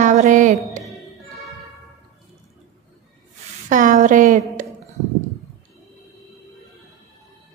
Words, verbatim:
favorite, favorite.